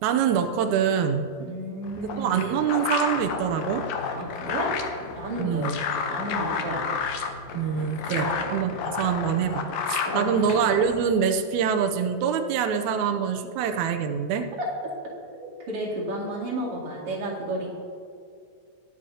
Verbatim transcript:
나는 넣거든. 근데 또 안 넣는 사람도 있더라고. 나는 음. 음, 그래. 한번 가서 한번 해봐. 나 그럼 너가 알려준 레시피 하러 지금 또르띠아를 사러 한번 슈퍼에 가야겠는데? 그래, 그거 한번 해 먹어봐. 내가 그걸